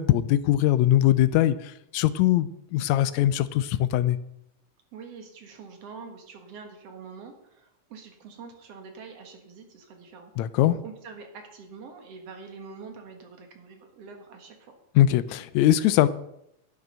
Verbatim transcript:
pour découvrir de nouveaux détails, surtout où ça reste quand même surtout spontané. Oui, et si tu changes d'angle ou si tu reviens à différents moments, ou si tu te concentres sur un détail à chaque visite, ce sera différent. D'accord? Donc observer activement et varier les moments permet de redécouvrir l'œuvre à chaque fois. OK. Et est-ce que ça